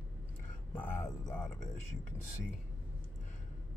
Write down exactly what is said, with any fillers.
My eyes is out of it, as you can see.